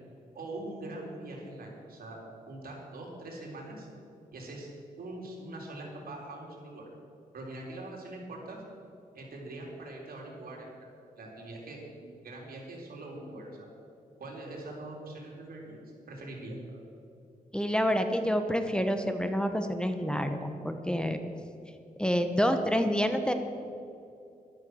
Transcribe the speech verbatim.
o un gran viaje largo. O sea, juntas dos, tres semanas y haces un- una sola escapada a un solo lugar. Pero mira que las vacaciones cortas eh, tendrías para irte a varios lugares, ¿verdad? La- el viaje, un gran viaje es solo un lugar. O sea, ¿cuál de esas dos opciones preferirías? Preferirías, perdón. Y la verdad que yo prefiero siempre las vacaciones largas, porque eh, dos, tres días no te